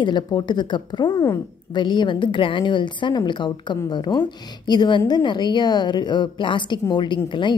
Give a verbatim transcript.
இதில் போட்டதுக்கப்புறம் வெளியே வந்து கிரானுவல்ஸாக நம்மளுக்கு அவுட்கம் வரும். இது வந்து நிறைய பிளாஸ்டிக் மோல்டிங்க்கெல்லாம்